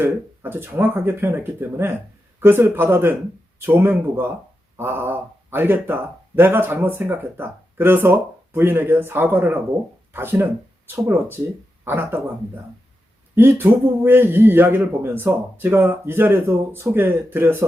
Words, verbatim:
아주 정확하게 표현했기 때문에 그것을 받아든 조명부가 아 알겠다, 내가 잘못 생각했다, 그래서 부인에게 사과를 하고 다시는 처벌받지 않았다고 합니다. 이 두 부부의 이 이야기를 보면서 제가 이 자리에도 소개해 드렸었